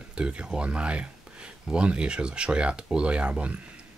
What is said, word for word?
tőkehalmája van, és ez a saját olajában.